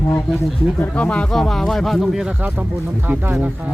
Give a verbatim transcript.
เข้ามาก็มาไหว้พระตรงนี้นะครับทำบุญทำทานได้นะครับ